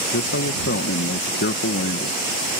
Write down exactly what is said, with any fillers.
This I will tell him, most careful landing.